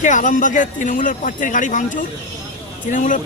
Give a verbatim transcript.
আরামবাগে তৃণমূলের প্রার্থীর গাড়ি ভাঙচুর, তৃণমূলের